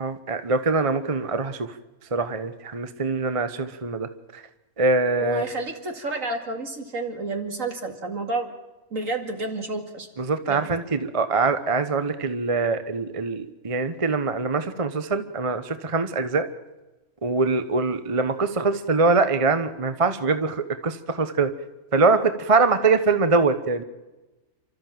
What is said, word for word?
اه يعني لو كده انا ممكن اروح اشوف بصراحة، يعني انت حمستني ان انا اشوف الفيلم ده. آه وهيخليك تتفرج على كواليس الفيلم يعني المسلسل، فالموضوع بجد بجد مشوق فشخ. بالظبط. عارفة بجد. انت ال- ع- عايز اقول لك ال ال ال يعني انت لما لما انا شفت المسلسل، انا شفت خمس اجزاء، ولما وال... لما القصه خلصت اللي هو لا يا جدعان ما ينفعش بجد الخ- القصه تخلص كده. فاللي هو انا كنت فعلا محتاج الفيلم دوت يعني.